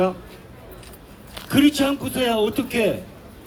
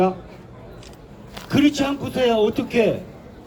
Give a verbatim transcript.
그렇지 않고서야 어떻게